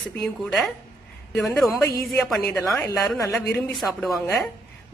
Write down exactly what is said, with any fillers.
ரெசிபியும் கூட. இது வந்து ரொம்ப ஈஸியா பண்ணிடலாம், எல்லாரும் நல்லா விரும்பி சாப்பிடுவாங்க.